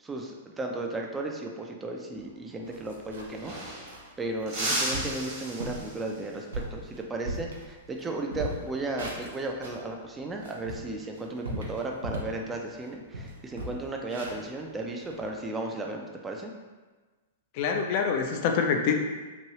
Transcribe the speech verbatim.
sus tanto detractores y opositores y, y gente que lo apoya y que no. Pero recientemente no he visto ninguna película de respecto. Si te parece, de hecho ahorita voy a, voy a bajar a la cocina a ver si, si encuentro mi computadora para ver entradas de cine. Y si encuentro una que me llama la atención, te aviso para ver si vamos y la vemos, ¿te parece? Claro, claro, eso está perfecto.